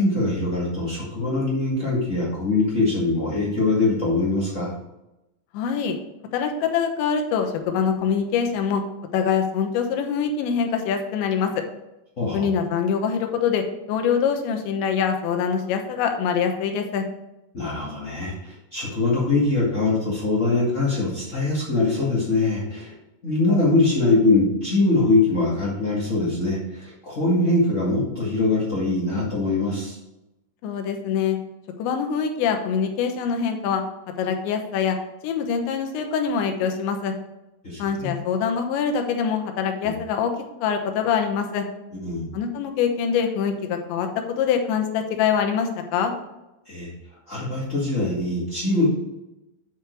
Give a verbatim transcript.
変化が広がると、職場の人間関係やコミュニケーションにも影響が出ると思いますか？はい。働き方が変わると職場のコミュニケーションもお互いを尊重する雰囲気に変化しやすくなります。ほうほう。無理な残業が減ることで同僚同士の信頼や相談のしやすさが生まれやすいです。なるほどね。職場の雰囲気が変わると相談や感謝を伝えやすくなりそうですね。みんなが無理しない分、チームの雰囲気も明るくなりそうですね。こういう変化がもっと広がるといいなと思います。そうですね。職場の雰囲気やコミュニケーションの変化は働きやすさやチーム全体の成果にも影響します。感謝ですよね。や相談が増えるだけでも働きやすさが大きく変わることがあります。うん。あなたの経験で雰囲気が変わったことで感じた違いはありましたか？えーアルバイト時代にチーム